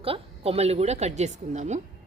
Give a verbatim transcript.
ఒక కొమ్మలు కూడా కట్ చేసుకుందాము.